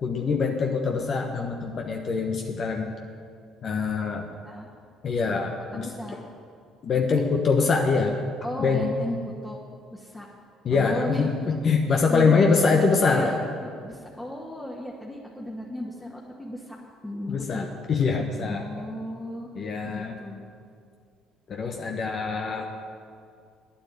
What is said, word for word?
kunjungi benteng kota besar, nama tempatnya itu yang di sekitaran uh, iya Kota besar. Benteng Kuto Besar ya. Oh, Ben benteng Kuto Besar. Iya. Oh, bahasa Palembangnya besar itu besar. Besar. Oh iya, tadi aku dengarnya besar. Oh tapi besar. Hmm. Besar. Iya besar. Oh. Iya. Terus ada